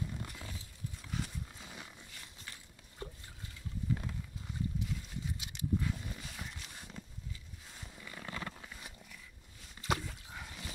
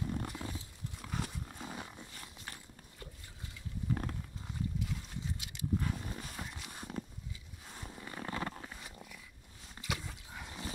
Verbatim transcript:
(no speech)